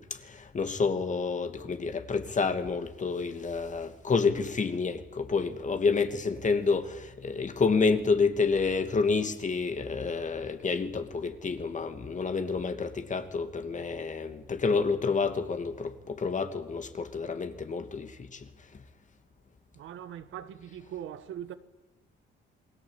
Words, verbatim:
non so, di- come dire, apprezzare molto il, eh, cose più fini, ecco. Poi ovviamente sentendo eh, il commento dei telecronisti eh, mi aiuta un pochettino, ma non avendolo mai praticato per me, perché l'ho l'ho trovato quando pro- ho provato uno sport veramente molto difficile. No, no, ma infatti ti dico assolutamente.